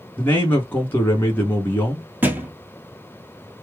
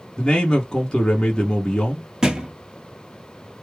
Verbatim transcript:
The name of Comte Remy de Morbihan